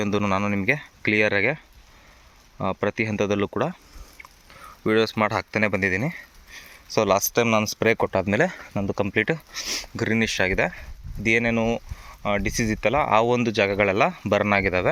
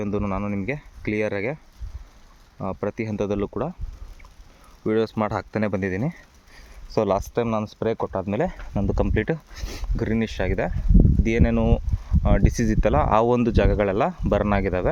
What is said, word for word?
ಎಂದು ನಾನು ನಿಮಗೆ ಕ್ಲಿಯರಾಗಿ ಪ್ರತಿ ಹಂತದಲ್ಲೂ ಕೂಡ ವೀಡಿಯೋಸ್ ಮಾಡಿ ಹಾಕ್ತಾನೆ ಬಂದಿದ್ದೀನಿ. ಸೊ ಲಾಸ್ಟ್ ಟೈಮ್ ನಾನು ಸ್ಪ್ರೇ ಕೊಟ್ಟಾದಮೇಲೆ ನಂದು ಕಂಪ್ಲೀಟ್ ಗ್ರೀನಿಶ್ ಆಗಿದೆ. ಅದೇನೇನು ಡಿಸೀಸ್ ಇತ್ತಲ್ಲ ಆ ಒಂದು ಜಾಗಗಳೆಲ್ಲ ಬರ್ನ್ ಆಗಿದ್ದಾವೆ.